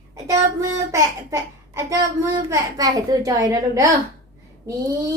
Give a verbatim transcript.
จับมือแปะแปะจับมือแปะแปะให้ตู้จอยแล้วลูกเด้อนี่